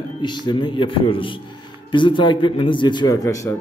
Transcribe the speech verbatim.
işlemi yapıyoruz. Bizi takip etmeniz yetiyor arkadaşlar.